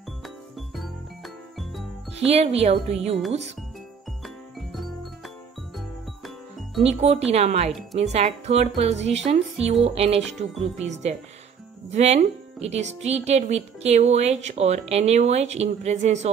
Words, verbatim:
Here we have to use nicotinamide, means at third position C O N H two group is there. When it is treated with K O H or N A O H in presence of